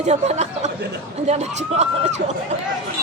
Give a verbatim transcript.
Diyan na lang. Diyan na, chua.